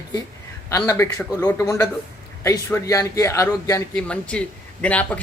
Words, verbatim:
అన్నభిక్షకు లోటు ఉండదు. ఐశ్వర్యానికి, ఆరోగ్యానికి మంచి జ్ఞాపక